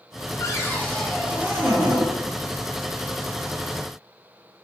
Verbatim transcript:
(no speech)